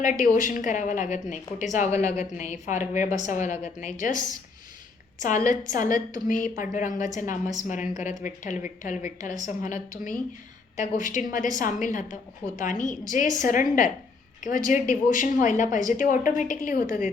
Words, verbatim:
मला डिवोशन करावं लागत नाही, कुठे जावं लागत नाही, फार वेळ बसावं लागत नाही. जस्ट चालत चालत तुम्ही पांडुरंगाचं नामस्मरण करत विठ्ठल विठ्ठल विठ्ठल असं म्हणत तुम्ही त्या गोष्टींमध्ये सामील होता होता आणि जे सरेंडर किंवा जे डिवोशन व्हायला पाहिजे ते ऑटोमॅटिकली होतं. ते